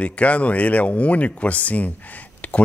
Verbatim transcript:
americano, ele é o único assim